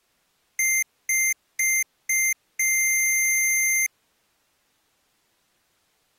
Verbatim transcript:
(no speech)